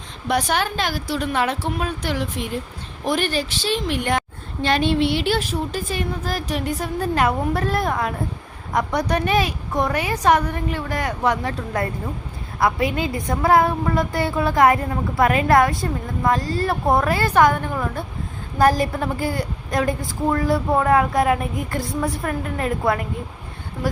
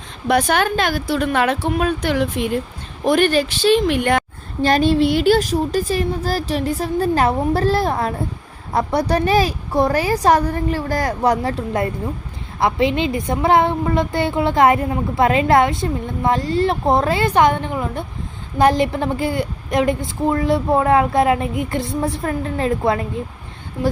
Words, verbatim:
ബസാറിൻ്റെ അകത്തൂടെ നടക്കുമ്പോഴത്തെ feel ഒരു രക്ഷയുമില്ല. ഞാൻ ഈ വീഡിയോ ഷൂട്ട് ചെയ്യുന്നത് ട്വൻറ്റി സെവൻത് നവംബറിൽ ആണ്. അപ്പോൾ തന്നെ കുറേ സാധനങ്ങൾ ഇവിടെ വന്നിട്ടുണ്ടായിരുന്നു. അപ്പോൾ ഇനി ഡിസംബർ ആകുമ്പോഴത്തേക്കുള്ള കാര്യം നമുക്ക് പറയേണ്ട ആവശ്യമില്ല. നല്ല കുറേ സാധനങ്ങളുണ്ട്. നല്ല ഇപ്പം നമുക്ക് എവിടേക്ക് സ്കൂളിൽ പോകുന്ന ആൾക്കാരാണെങ്കിൽ ക്രിസ്മസ് ഫ്രണ്ടിന് എടുക്കുവാണെങ്കിൽ